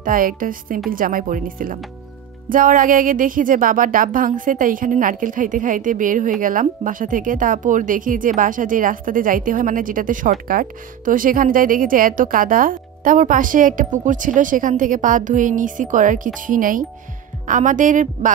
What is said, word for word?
তাই একটা সিম্পল জামাই পরে নিছিলাম। যাওয়ার আগে আগে দেখি যে বাবার ডাব ভাঙছে, তাই এখানে নারকেল খাইতে খাইতে বের হয়ে গেলাম বাসা থেকে। তারপর দেখি যে বাসা যে রাস্তাতে যাইতে হয়, মানে যেটাতে শর্টকাট, তো সেখানে যাই দেখি যে এত কাদা। তারপর পাশে একটা পুকুর ছিল, সেখান থেকে পা ধুয়ে নিছি, করার কিছুই নাই। আমাদের